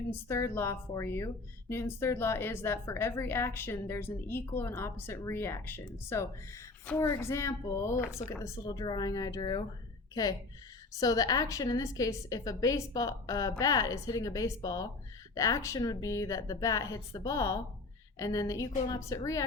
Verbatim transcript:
Newton's third law for you. Newton's third law is that for every action, there's an equal and opposite reaction. So, for example, let's look at this little drawing I drew. Okay, so the action in this case, if a baseball uh, bat is hitting a baseball, the action would be that the bat hits the ball, and then the equal and opposite reaction